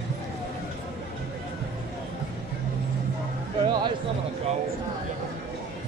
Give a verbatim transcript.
对啊，爱上马高。